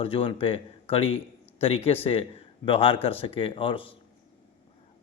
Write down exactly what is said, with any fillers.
और जो उन पे कड़ी तरीके से व्यवहार कर सके और